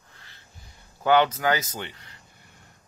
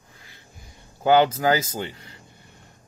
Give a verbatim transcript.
Clouds nicely.